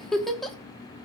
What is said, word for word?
(no speech)